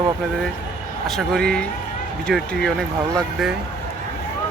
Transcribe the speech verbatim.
আপনাদের আশা করি ভিডিওটি অনেক ভালো লাগবে।